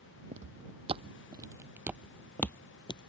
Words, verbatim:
(no speech)